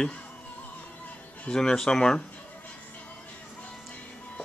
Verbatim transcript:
He's in there somewhere.